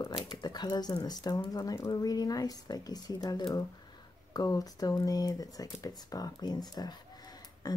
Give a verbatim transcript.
But like the colours and the stones on it were really nice. Like you see that little gold stone there that's like a bit sparkly and stuff. And